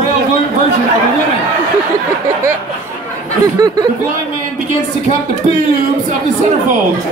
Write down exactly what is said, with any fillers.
version of a woman. The blind man begins to count the boobs of the centerfold.